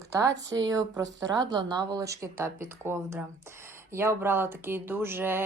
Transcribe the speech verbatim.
комплектацією простирадла, наволочки та підковдра. Я обрала такий дуже